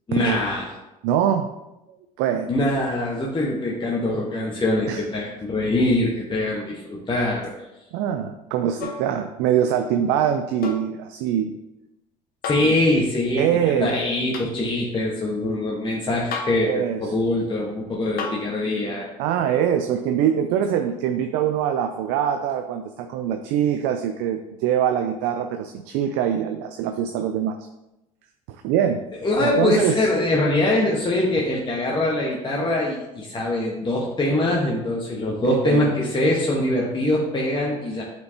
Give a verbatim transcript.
Nah, ¿no? Pues, nah, yo te, te canto canciones que te hagan reír, que te hagan disfrutar. ah, como si, ya, medio saltimbanqui, así. Sí, sí, teniendo Eh, ahí tus chistes, un, un mensaje eso. oculto, un poco de picardía. Ah, eso, el que invita, tú eres el que invita a uno a la fogata cuando está con las chicas y el que lleva la guitarra pero sin chica y le hace la fiesta a los demás. Bien, Una puede ser, entonces, en realidad soy el que, el que agarra la guitarra y, y sabe dos temas, entonces los dos temas que sé son divertidos, pegan y ya.